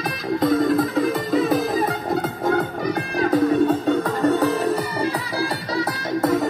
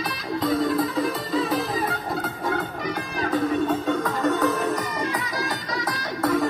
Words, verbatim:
(no speech)